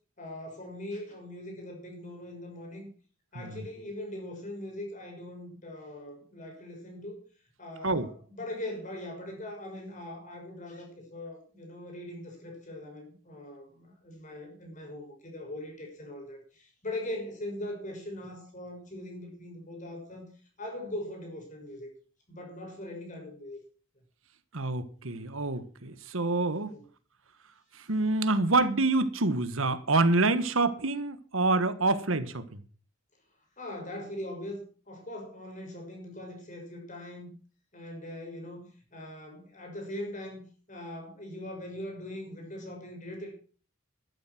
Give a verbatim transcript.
Uh, for me, uh, music is a big no-no in the morning. Actually, Hmm. even devotional music, I don't uh, like to listen to. Uh, Oh, but again, but yeah, but aga- I mean, uh, I would rather prefer, you know, reading the scriptures. I mean, uh, in my in my home, okay, the holy text and all that. But again, since the question asks for choosing between the both answers, I would go for devotional music, but not for any kind of music. Yeah. okay, okay. So, hmm, what do you choose? Uh, online shopping or offline shopping? Ah, that's very obvious. Of course, online shopping because it saves you time, and uh, you know, um, at the same time, uh, you are when you are doing window shopping digitally.